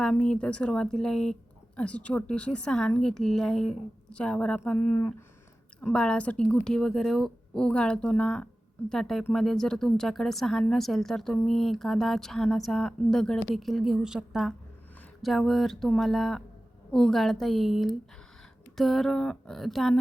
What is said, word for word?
आम्ही इथं सुरुवातीला एक अशी छोटीशी सहान घेतलेली आहे, ज्यावर आपण बाळासाठी गुठी वगैरे उगाळतो ना, त्या टाईपमध्ये. जर तुमच्याकडे सहान नसेल तर तुम्ही एखादा छान असा दगड देखील घेऊ शकता, ज्यावर तुम्हाला उगाळता येईल. तर त्यानंतर